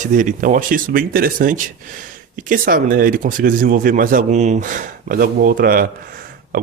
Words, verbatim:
dele. Então eu achei isso bem interessante. E quem sabe, né, ele consiga desenvolver mais algum, mais alguma outra